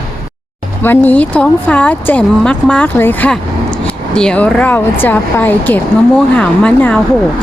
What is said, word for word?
วันนี้ท้องฟ้าแจ่มมากๆเลยค่ะเดี๋ยวเราจะไปเก็บมะม่วงหาวมะนาวโห